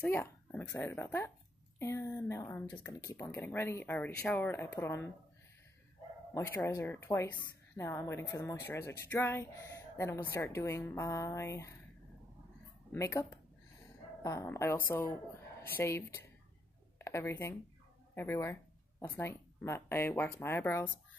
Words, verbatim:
so yeah, I'm excited about that. And now I'm just going to keep on getting ready. I already showered. I put on moisturizer twice. Now I'm waiting for the moisturizer to dry. Then I'm going to start doing my makeup. Um, I also shaved everything, everywhere last night. My, I waxed my eyebrows.